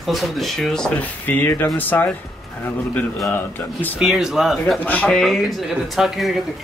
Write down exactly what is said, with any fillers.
Close up with the shoes, a bit of fear down the side, and a little bit of love down the side. Fear is love. I got the chains, I got the tuck in, I got the